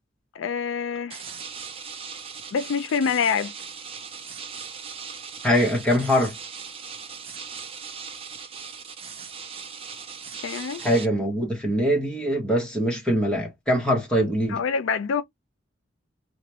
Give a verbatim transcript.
آه بس مش في الملاعب. حاجة كام حرف؟ تاني. حاجة موجودة في النادي بس مش في الملاعب، كام حرف؟ طيب قولي لي. هقولك بعدهم.